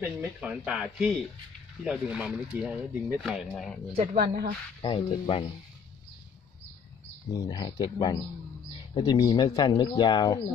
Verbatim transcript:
เป็นเม็ดของน้ำตาที่ที่เราดึงออกมาเมื่อกี้นะดึงเม็ดใหม่ออกมาเจ็ดวันนะคะใช่เจ็ดวันนี่นะฮะเจ็ดวันก็จะมีเม็ดสั้นเม็ดยาว